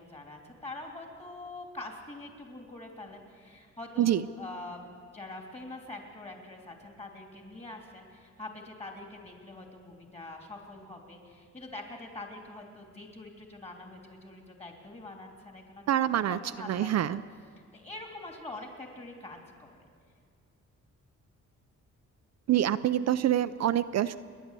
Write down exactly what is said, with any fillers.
যারা আছে তারা হয়তো কাস্টিং একটু ভুল করে ফেলেন, হয়তো যারা ফেমাস অ্যাক্টর অ্যাক্ট্রেস আছেন তাদেরকে নিয়ে আসেন, ভাবে যে তাদেরকে দেখলে হয়তো মুভিটা সফল হবে, কিন্তু দেখা যায় তাদেরকে হয়তো যেই চরিত্রের জন্য আনা হয়েছে ওই চরিত্রটা একদমই মানাচ্ছে না, এখন তারা মানাচ্ছে না। হ্যাঁ, এরকম আসলে অনেক ফ্যাক্টরি কাজ করে। জি, আপনি কিন্তু আসলে অনেক